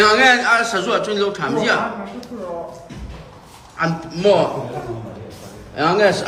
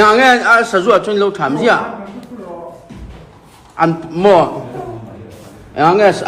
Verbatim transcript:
两个俺是做准都穿不下，俺没，两个是。